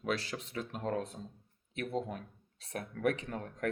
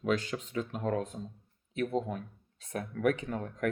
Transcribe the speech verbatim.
вище абсолютного розуму. І вогонь. Все, викинули, хай